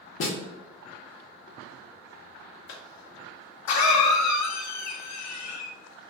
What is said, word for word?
(no speech)